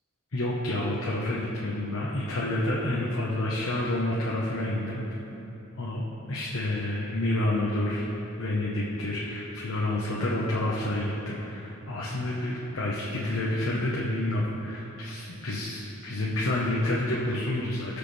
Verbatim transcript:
Yok ya, o tarafa gitmedim. Ben İtalya'da en fazla aşağı Roma tarafına indim. O işte Milano'dur, Venedik'tir, Floransa'dır, o taraflara gittim. Aslında bir, belki gidilebilirdi de bilmiyorum. Biz, biz, bizim plan yeterince uzundu zaten.